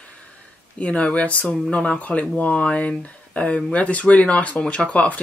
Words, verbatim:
You know, we had some non-alcoholic wine. Um, we had this really nice one, which I quite often